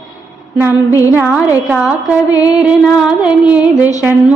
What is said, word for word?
நம்பினாரை காக்க வேறு நாதன் ஏது சண்முகன்.